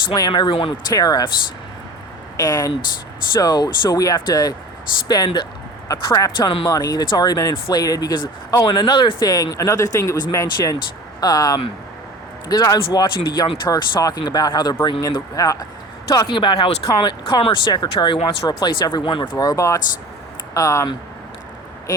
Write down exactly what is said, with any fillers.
slam everyone with tariffs, and so so we have to spend a crap ton of money that's already been inflated because, oh, and another thing, another thing that was mentioned, um, because I was watching the Young Turks talking about how they're bringing in the, uh, talking about how his com- Commerce Secretary wants to replace everyone with robots, um,